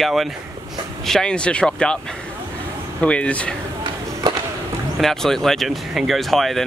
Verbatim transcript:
going. Shane's just rocked up, who is an absolute legend and goes higher than